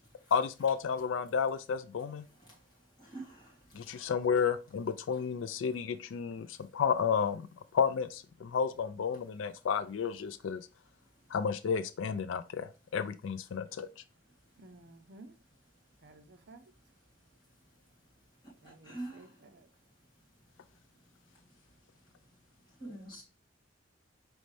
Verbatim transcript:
all these small towns around Dallas that's booming. Get you somewhere in between the city. Get you some um, apartments. Them hoes gonna boom in the next five years just because how much they expanding out there. Everything's finna touch. Mm-hmm. That is a fact. That is a fact. Yes.